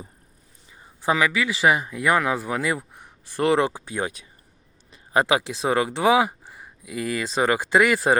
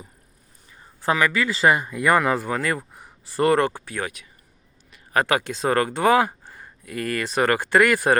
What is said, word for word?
Саме більше я назвонив сорок п'ять. А так і сорок два, і сорок три, сорок